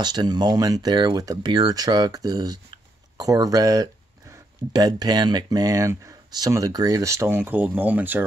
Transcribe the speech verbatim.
Austin moment there with the beer truck, the Corvette, Bedpan McMahon. Some of the greatest Stone Cold moments are